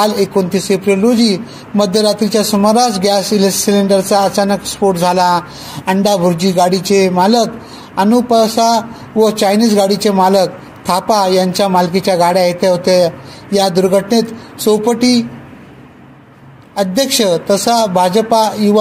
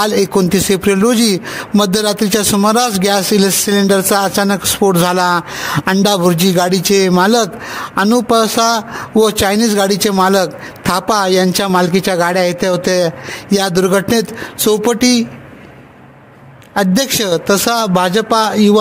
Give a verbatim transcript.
काल एकोणतीस एप्रिल रोजी मध्यरात्रीच्या सुमारास गॅस सिलेंडरचा अचानक स्फोट झाला. अंडा भुर्जी गाडीचे मालक अनुपसा व चायनीज गाडीचे मालक थापा यांच्या मालकीच्या गाड्या येथे होते. या दुर्घटनेत चौपटी अध्यक्ष तसा भाजपा युवा